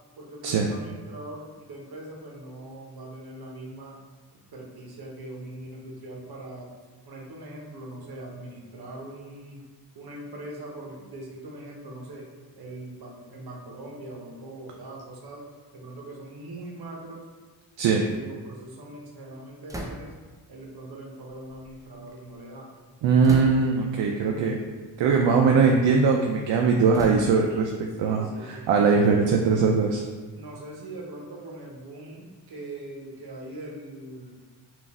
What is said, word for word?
Porque Sí, pues mi trabajo, la empresa pues no va a tener la misma experticia que un ingeniero industrial para ponerte un ejemplo, no sé, administrar un, una empresa, por decirte un ejemplo, no sé, el ban- en Bancolombia, Banco Bogotá, cosas de pronto que son muy macros y que sí. los procesos son exageradamente grandes, el de pronto el enfoque de un administrador no le da. Mm, ok, creo que, creo que más o menos entiendo, aunque me quedan mis dudas ahí sobre respecto Sí, a, sí. a la diferencia entre esos dos. No sé si de pronto con el boom que, que hay del,